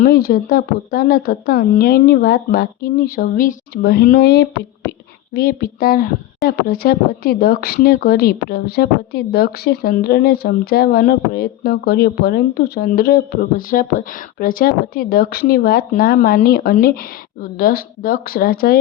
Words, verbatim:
સમય જતાં પોતાના થતા અન્યાયની વાત બાકીની છવ્વીસ બહેનોએ પિતા પ્રજાપતિ દક્ષને કરી. પ્રજાપતિ દક્ષે ચંદ્રને સમજાવવાનો પ્રયત્ન કર્યો, પરંતુ ચંદ્રએ પ્રજાપતિ દક્ષની વાત ના માની અને દક્ષ રાજાએ